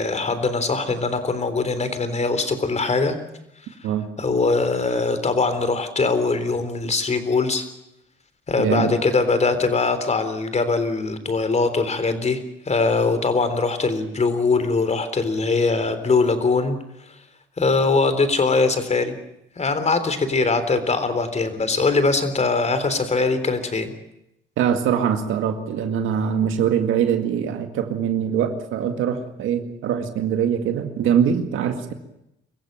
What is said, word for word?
حد نصحني ان انا اكون موجود هناك لان هي وسط كل حاجة. اه. وطبعا رحت اول يوم الثري بولز. آه، بعد جامد. كده بدأت بقى اطلع الجبل الطويلات والحاجات دي. آه، وطبعا رحت البلو هول ورحت اللي هي بلو لاجون. آه، وقضيت شوية سفاري. انا ما قعدتش كتير، قعدت بتاع اربع ايام بس. قول لي بس انت اخر سفرية دي كانت فين؟ لا الصراحة أنا استغربت لأن أنا المشاوير البعيدة دي يعني بتاخد مني الوقت، فقلت أروح إيه أروح اسكندرية كده جنبي، أنت عارف اسكندرية.